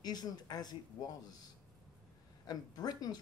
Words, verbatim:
isn't as it was. And Britain's